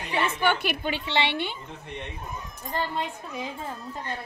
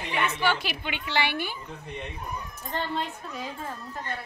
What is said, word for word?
इसको खीर पूड़ी खिलाएंगी। इधर मैं इसको भेज दूँ।